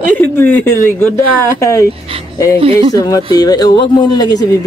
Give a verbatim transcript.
Very good, ay. Ayan guys, so matibay. Oh, wag mong nilagay sa bibig.